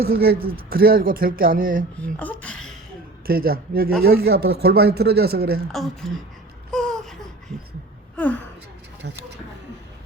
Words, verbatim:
그게 그래가지고 될 게 아니에요. 응. 아, 대자 여기 아, 여기가 아파서 골반이 틀어져서 그래. 아, 아, 자, 자, 자.